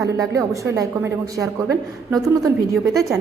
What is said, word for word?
ভালো লাগলে অবশ্যই লাইক কমেন্ট এবং শেয়ার করবেন। নতুন নতুন ভিডিও পেতে চ্যানেল